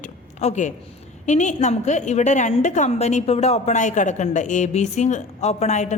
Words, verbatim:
Okay, ഇനി നമുക്ക് ഇവിടെ രണ്ട് കമ്പനി ഇപ്പോൾ ഇവിടെ ഓപ്പൺ ആയി കിടക്കുന്നുണ്ട്. എ ബി സി ഓപ്പൺ ആയിട്ടുണ്ട്,